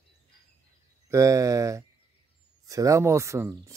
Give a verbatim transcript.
Ve selam olsun.